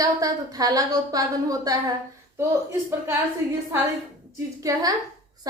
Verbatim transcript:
होता है तो थैला का उत्पादन होता है। तो इस प्रकार से ये सारी चीज क्या है,